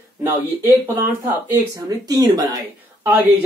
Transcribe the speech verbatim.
ना ये एक प्लांट था, अब एक से हमने तीन बनाए। आगे